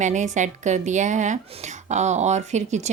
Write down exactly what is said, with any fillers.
मैंने सेट कर दिया है और फिर किचन